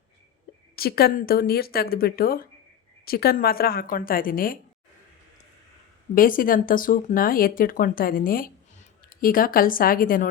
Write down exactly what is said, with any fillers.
ಚಿಕನ್ದು ನೀರು ತೆಗೆದುಬಿಟ್ಟು ಚಿಕನ್ ಮಾತ್ರ ಹಾಕ್ಕೊಳ್ತಾ ಇದ್ದೀನಿ. ಬೇಯಿಸಿದಂಥ ಸೂಪನ್ನ ಎತ್ತಿಟ್ಕೊಳ್ತಾ ಇದ್ದೀನಿ. ಈಗ ಕಲಸಾಗಿದೆ ನೋಡಿ.